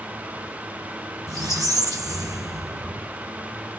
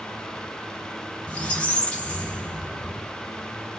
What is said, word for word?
(no speech)